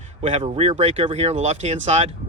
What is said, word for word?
We have a rear brake over here on the left-hand side.